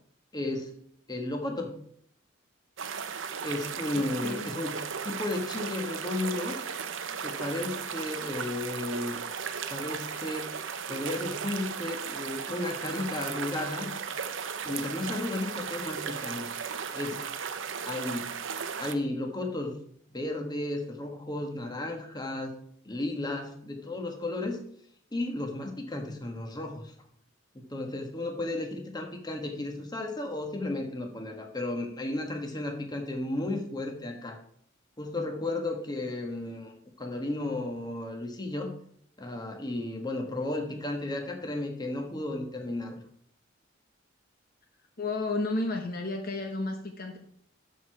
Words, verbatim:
es el locoto. Es un, es un tipo de chile redondo que parece, eh, parece poder decirse eh, una carita morada, mientras más arrugadito es más picante. Es, hay, hay locotos verdes, rojos, naranjas, lilas, de todos los colores, y los más picantes son los rojos. Entonces uno puede elegir qué tan picante quiere su salsa o simplemente no ponerla, pero hay una tradición al picante muy fuerte acá. Justo recuerdo que mmm, cuando vino Luisillo uh, y bueno, probó el picante de acá, créeme que no pudo ni terminarlo. Wow, no me imaginaría que haya algo más picante.